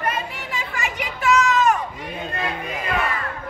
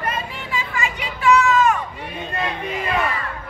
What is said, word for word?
Penine Fagito!